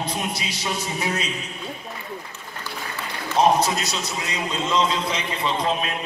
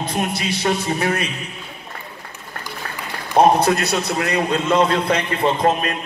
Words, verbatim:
Tunji Shotimiri. Uncle Tunji Shotimiri, we love you. Thank you for coming.